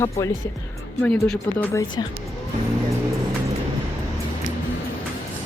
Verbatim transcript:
Мегаполісі. Мені дуже подобається.